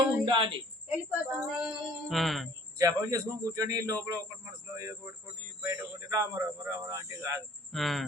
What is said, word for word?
ఉండాలి. జపం చేసుకుని కూర్చొని లోపల ఒకటి మనసులో ఏదో కొట్టుకొని బయట ఒకటి రామ రామ రామ అంటే కాదు.